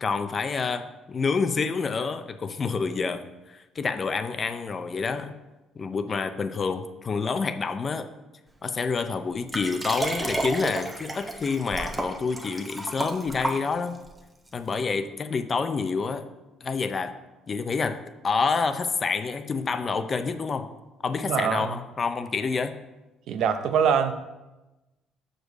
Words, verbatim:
còn phải ờ, nướng một xíu nữa là cũng mười giờ, cái đặt đồ ăn ăn rồi vậy đó. Buổi mà bình thường phần lớn hoạt động á nó sẽ rơi vào buổi chiều tối là chính, là chứ ít khi mà còn tôi chịu dậy sớm đi đây đó lắm, nên bởi vậy chắc đi tối nhiều á. À, vậy là vậy tôi nghĩ là ở khách sạn như trung tâm là ok nhất đúng không? Ông biết khách sạn nào Ờ, không? Không, ông chỉ tôi với. chị đợt tôi có lên